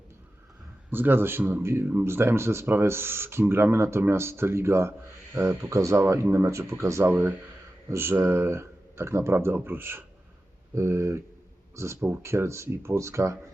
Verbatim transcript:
Zgadza się. No, zdajemy sobie sprawę, z kim gramy, natomiast liga pokazała, inne mecze pokazały, że tak naprawdę oprócz zespołu Kielc i Płocka